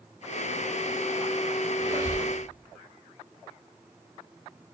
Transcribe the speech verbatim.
(no speech)